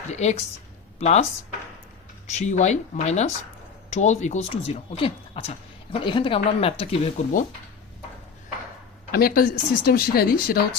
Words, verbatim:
যে x plus three Y minus twelve equals to zero. ওকে, আচ্ছা এখন এখান থেকে আমরা ম্যাথটা কীভাবে করবো, আমি একটা সিস্টেম শিখাই দিই, সেটা হচ্ছে